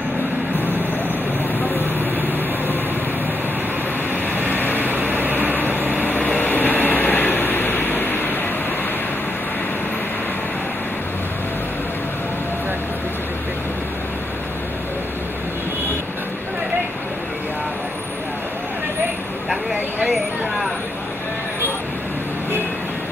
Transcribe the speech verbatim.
Tăng lên đi.